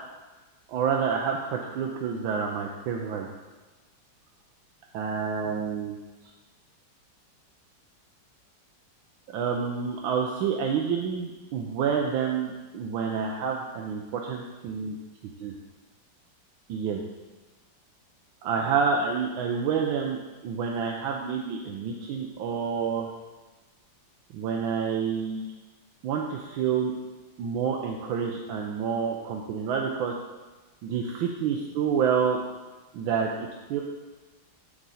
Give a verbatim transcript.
or rather, I have particular clothes that are my favorite, and um, I'll see. I usually wear them when I have an important thing to do. Yes, I have. I, I wear them when I have maybe a meeting or when I want to feel more encouraged and more confident. Why? Because they fit me so well that it feels